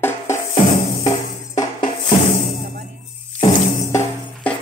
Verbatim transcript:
(no speech)